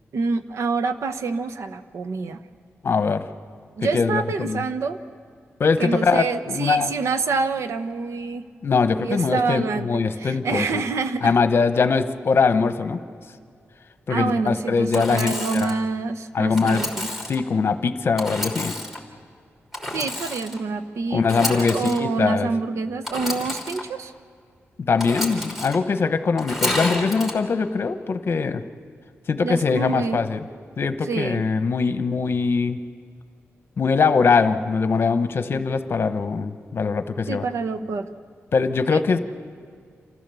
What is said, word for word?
Mm, ahora pasemos a la comida. A ver, ¿qué Yo quieres estaba ver con...? pensando Pero es que que no toca sé si, si una... un asado era muy, No, yo creo muy que es muy, osten- muy extravagante. ostentoso. Además, ya, ya no es hora de almuerzo, ¿no? Porque Ah, ya a bueno, las sí, tres ya la tocaría gente algo ya... más, Algo más más, tranqui. sí, como una pizza o algo así. Sí, podría ser una O unas pizza o unas hamburguesitas. hamburguesas o unos pinchos. También, algo que se haga económico. La hamburguesa no tanto, yo creo, porque siento Ya que es se deja como más muy, fácil. Siento que es sí, muy, muy, muy elaborado. Nos demoramos mucho haciéndolas para lo, para lo rápido que se sí, va. para lo corto. Pero yo creo que